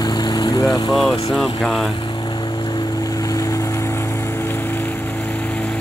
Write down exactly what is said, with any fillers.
U F O of some kind.